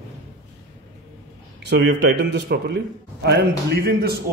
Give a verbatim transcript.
So we have tightened this properly. I am leaving this